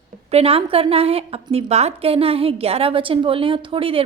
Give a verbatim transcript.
प्रणाम करना है, अपनी बात कहना है, ग्यारह वचन बोलने हैं और थोड़ी देर